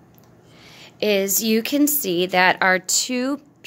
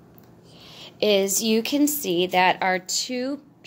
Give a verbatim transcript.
is you can see that our two